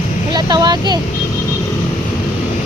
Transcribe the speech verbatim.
Wala tawagi.